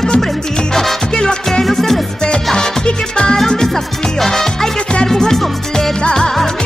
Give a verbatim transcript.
comprendido que lo ajeno se respeta y que para un desafío hay que ser mujer completa.